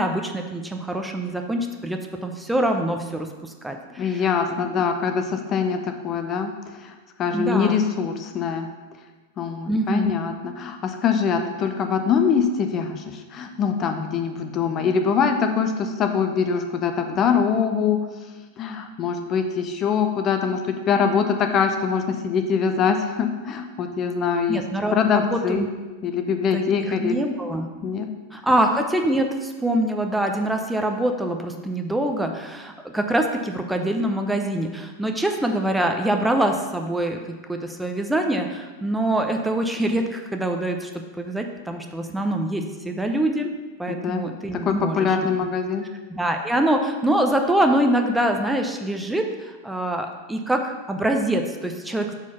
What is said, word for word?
Обычно это ничем хорошим не закончится, придется потом все равно все распускать. Ясно, да, когда состояние такое, да, скажем, Да. нересурсное. Вот, Мгм. понятно. А скажи, а ты только в одном месте вяжешь? Ну, там где-нибудь дома? Или бывает такое, что с собой берешь куда-то в дорогу, может быть, еще куда-то, может, у тебя работа такая, что можно сидеть и вязать? Вот я знаю, Нет, на есть ра работу продавцы или таких не библиотекари. было. Нет? А, хотя нет, вспомнила, да, один раз я работала, просто недолго, э, как раз таки в рукодельном магазине. Но, честно говоря, я брала с собой какое-то свое вязание, но это очень редко, когда удается что-то повязать, потому что в основном есть всегда люди, поэтому Да, ты не такой можешь популярный магазин. да, и оно но зато оно иногда, знаешь, лежит, а, и как образец. То есть человек